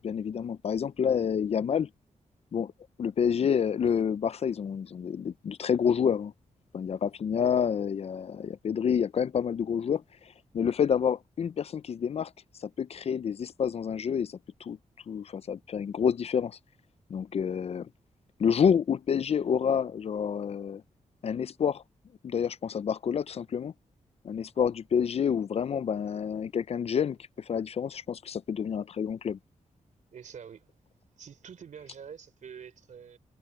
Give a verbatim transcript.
bien évidemment. Par exemple, là, euh, Yamal, bon, le P S G, euh, le Barça, ils ont, ils ont des- des- de très gros joueurs, hein. Enfin, il y a Rafinha, euh, il y a, il y a Pedri, il y a quand même pas mal de gros joueurs. Mais le fait d'avoir une personne qui se démarque, ça peut créer des espaces dans un jeu et ça peut tout, tout, enfin, ça peut faire une grosse différence. Donc, euh, le jour où le P S G aura genre, euh, un espoir, d'ailleurs, je pense à Barcola tout simplement, un espoir du P S G où vraiment ben, quelqu'un de jeune qui peut faire la différence, je pense que ça peut devenir un très grand club. Et ça, oui. Si tout est bien géré, ça peut être euh,